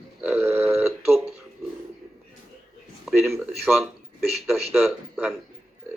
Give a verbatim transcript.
e, top benim şu an Beşiktaş'ta ben